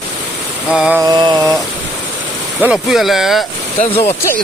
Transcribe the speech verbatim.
啊，搿老板爷唻，但是我这一